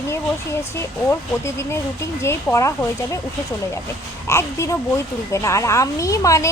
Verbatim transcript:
নিয়ে বসিয়েছি। ওর প্রতিদিনের রুটিন, যেই পড়া হয়ে যাবে উঠে চলে যাবে, একদিনও বই তুলবে না। আর আমি মানে